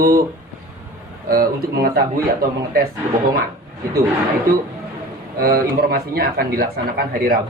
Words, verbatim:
Itu uh, untuk mengetahui atau mengetes kebohongan itu, nah itu uh, informasinya akan dilaksanakan hari Rabu.